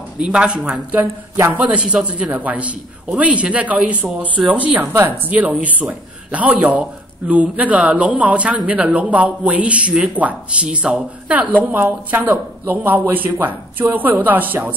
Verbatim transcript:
淋巴循环跟养分的吸收之间的关系。我们以前在高一说，水溶性养分直接溶于水，然后由乳那个绒毛腔里面的绒毛微血管吸收，那绒毛腔的绒毛微血管就会汇流到小